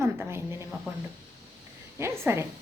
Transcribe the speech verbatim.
అంతమైంది నిమ్మపండు. సరే